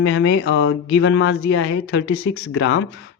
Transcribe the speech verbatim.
में हमें given mass दिया है थर्टी सिक्स ग्राम,